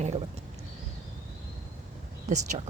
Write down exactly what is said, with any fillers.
this chocolate.